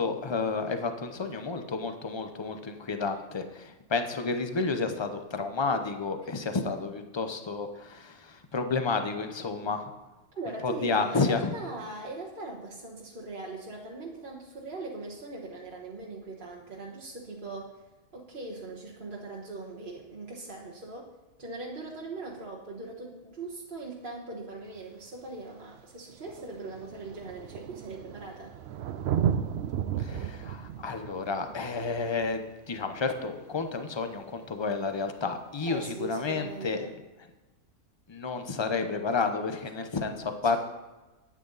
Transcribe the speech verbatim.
Uh, hai fatto un sogno molto molto molto molto inquietante. Penso che il risveglio sia stato traumatico e sia stato piuttosto problematico, insomma, allora, un po' di ansia. In realtà, in realtà era abbastanza surreale, cioè era talmente tanto surreale come sogno che non era nemmeno inquietante, era giusto tipo, ok, sono circondata da zombie, in che senso? Cioè non è durato nemmeno troppo, è durato giusto il tempo di farmi vedere questo pallino, ma se succedesse per una cosa del genere, cioè mi sarei preparata. Allora, eh, diciamo, certo, un conto è un sogno, un conto poi è la realtà. Io eh, sicuramente non sarei preparato perché nel senso, a parte